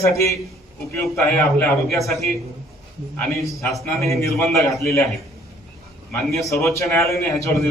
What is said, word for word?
साठी उपयुक्त आहे, आपल्या आरोग्यासाठी, आणि शासनाने हे निर्बंध घातलेले आहेत. माननीय सर्वोच्च न्यायालयाने ह्याच्यावर